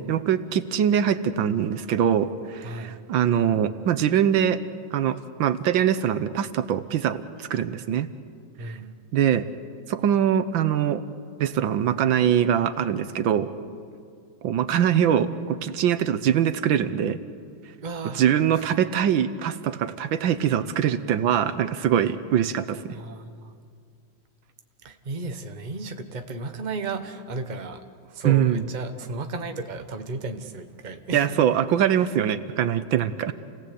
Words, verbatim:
で、僕、キッチンで入ってたんですけど、はい。あの、まあ、自分で、あの、まあ、イタリアンレストランでパスタとピザを作るんですね。ええ。で、そこの、あの、レストラン、まかないがあるんですけど、こう、まかないを、こう、キッチンやってると自分で作れるんで、自あ分の食べたいパスタとか食べたいピザを作れるっていうのは、なんかすごい嬉しかったですね。あ、ああ、いいですよね。飲食ってやっぱりまかないがあるから、うそう、めっちん。ゃ、そのまかないとか食べてみたいんですよ、一回。いや、そう、憧れますよね。まかないってなんか。